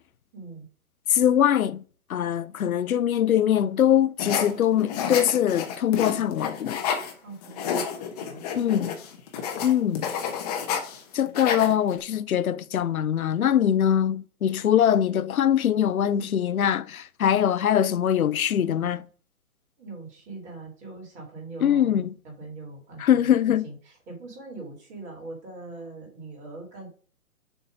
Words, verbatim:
嗯，之外，呃，可能就面对面都其实都都是通过上网的。嗯嗯，这个咯，我就是觉得比较忙啊。那你呢？你除了你的宽屏有问题，那还有还有什么有趣的吗？有趣的就小朋友咯，嗯，小朋友发生的事情也不算有趣了。我的女儿刚